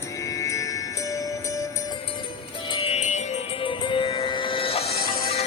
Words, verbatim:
(no speech)